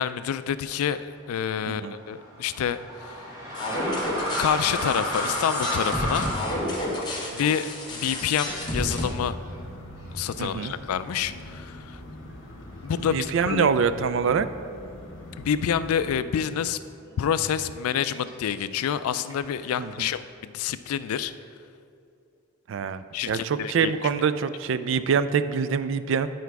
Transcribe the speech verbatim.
müdür dedi ki e, işte karşı tarafa, İstanbul tarafına bir B P M yazılımı satın alacaklarmış. Bu da B P M ne oluyor tam olarak? B P M'de e, Business Process Management diye geçiyor. Aslında bir yaklaşım, bir disiplindir. He. Ya çok şey bu konuda çok şey B P M tek bildiğim B P M